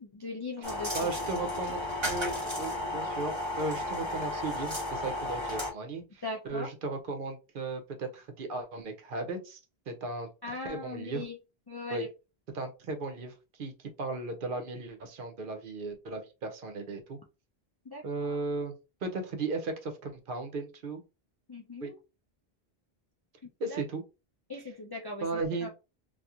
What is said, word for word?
de livres de Ah, je te recommande, oui, oui, bien sûr. Euh, je te recommande ce livre, Psychology of Money. Euh, D'accord. je te recommande euh, peut-être The Atomic Habits. C'est un très bon Ah livre. oui, Oui, ouais, c'est un très bon livre qui, qui parle de l'amélioration de la vie, de la vie personnelle et tout. d'accord. Euh, peut-être The Effect of Compounding too. Oui, Mhm. et c'est D'ac- tout. Et c'est tout, d'accord, mais c'est Bah, très il- bien.